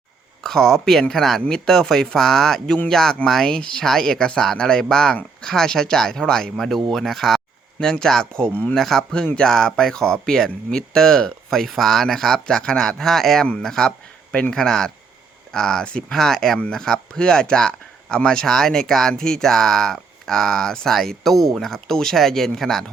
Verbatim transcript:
ขอเปลี่ยนขนาดมิเตอร์ไฟฟ้ายุ่งยากไหมใช้เอกสารอะไรบ้างค่าใช้จ่ายเท่าไหร่มาดูนะครับเนื่องจากผมนะครับเพิ่งจะไปขอเปลี่ยนมิเตอร์ไฟฟ้านะครับจากขนาดห้าแอมป์นะครับเป็นขนาดอ่าสิบห้าแอมป์นะครับเพื่อจะเอามาใช้ในการที่จะอ่าใส่ตู้นะครับตู้แช่เย็นขนาด